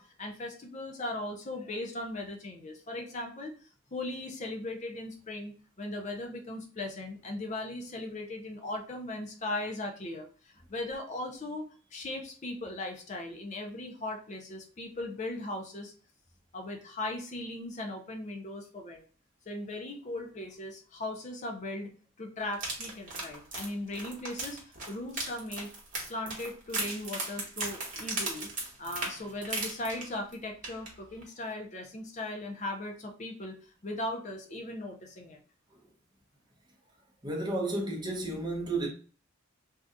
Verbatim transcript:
And festivals are also based on weather changes. For example, Holi is celebrated in spring when the weather becomes pleasant, and Diwali is celebrated in autumn when skies are clear. Weather also shapes people lifestyle. In every hot places, people build houses uh, with high ceilings and open windows for wind. So in very cold places, houses are built to trap heat inside, and in rainy places, roofs are made slanted to rainwater flow easily. Uh, so whether decides architecture, cooking style, dressing style, and habits of people without us even noticing it. Weather also teaches human to